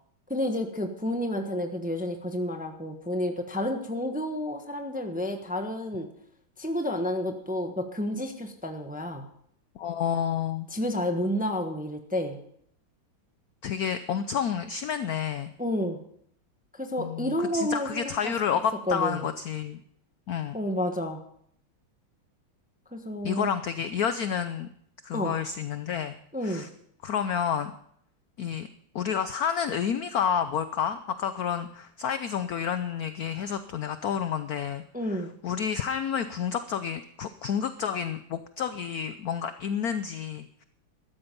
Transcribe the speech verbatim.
근데 이제 그 부모님한테는 그래도 여전히 거짓말하고 부모님이 또 다른 종교 사람들 외에 다른 친구들 만나는 것도 막 금지시켰었다는 거야. 어, 집에서 아예 못 나가고 막 이럴 때. 되게 엄청 심했네. 어. 그래서 어, 이런 그 진짜 것만 그게 자유를 억압당하는 생각했었거든. 거지. 응. 어, 맞아. 그래서, 이거랑 되게 이어지는 그거일 어, 수 있는데, 응, 그러면 이 우리가 사는 의미가 뭘까? 아까 그런 사이비 종교 이런 얘기 해서 또 내가 떠오른 건데, 응, 우리 삶의 궁극적인, 구- 궁극적인 목적이 뭔가 있는지,